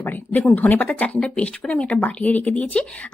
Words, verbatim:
পারে। দেখুন ধনেপাতা চাটনিটা পেস্ট করে আমি একটা বাটিয়ে রেখে দিয়েছি।